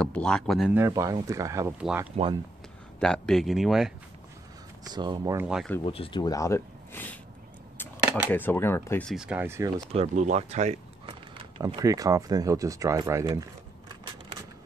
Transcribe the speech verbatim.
the black one in there, but I don't think I have a black one that big anyway. So more than likely we'll just do without it. Okay, so we're gonna replace these guys here. Let's put our blue Loctite. I'm pretty confident he'll just drive right in.